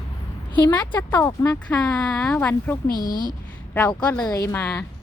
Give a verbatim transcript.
หิมะจะตกนะคะวันพรุ่งนี้เราก็เลยมา